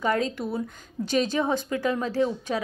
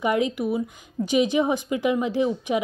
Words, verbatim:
गाडीतून जे जे हॉस्पिटलमध्ये उपचार